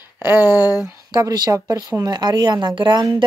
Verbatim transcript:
Gabricia Perfumy Ariana Grande.